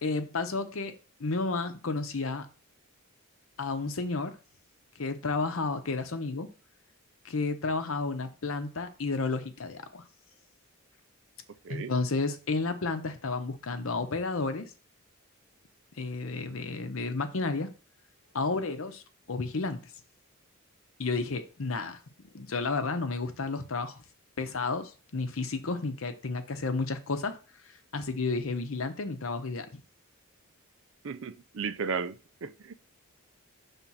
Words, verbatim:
Eh, pasó que mi mamá conocía a un señor que trabajaba, que era su amigo, que trabajaba en una planta hidrológica de agua. Ok. Entonces, en la planta estaban buscando a operadores eh, de, de, de maquinaria, a obreros o vigilantes. Y yo dije, nada, yo la verdad no me gustan los trabajos pesados, ni físicos, ni que tenga que hacer muchas cosas. Así que yo dije, vigilante, mi trabajo ideal. Literal.